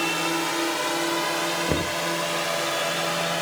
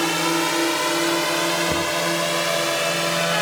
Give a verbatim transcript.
(no speech)